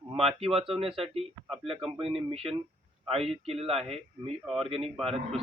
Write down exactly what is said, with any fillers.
माती वाचवण्यासाठी आपल्या कंपनीने मिशन आयोजित केलेलं आहे. मी ऑर्गॅनिक भारत